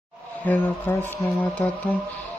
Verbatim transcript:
Hello guys, selamat datang